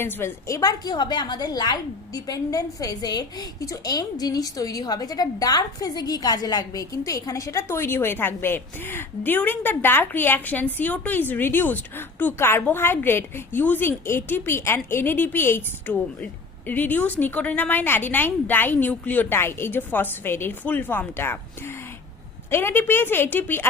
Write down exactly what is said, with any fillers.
Phase. এবার কি হবে, আমাদের লাইট ডিপেন্ডেন্ট ফেজে কিছু এন্ড জিনিস তৈরি হবে যেটা ডার্ক ফেজে গিয়ে কাজে লাগবে, কিন্তু এখানে সেটা তৈরি হয়ে থাকবে। During the dark reaction CO two is reduced two carbohydrate using ATP and NADPH to reduce নিকোটিনামাইন adenine dinucleotide, এই যে ফসফেট এর ফুল ফর্মটা। NADPH ATP